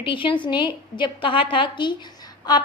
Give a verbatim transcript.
politicians ने जब कहा था कि आप